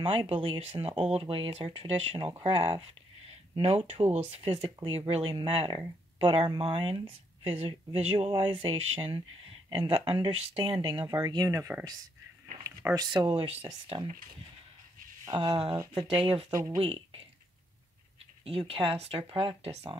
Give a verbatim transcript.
my beliefs in the old ways or traditional craft, no tools physically really matter, but our minds, vis visualization, and the understanding of our universe, our solar system. Uh, the day of the week you cast or practice on.